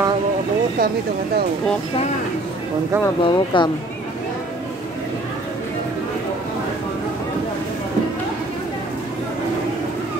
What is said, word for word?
Mabawokam ito nga daw. Oka. Huwag ka mabawokam.